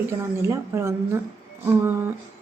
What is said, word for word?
കഴിക്കണമെന്നില്ല. അപ്പോൾ ഒന്ന്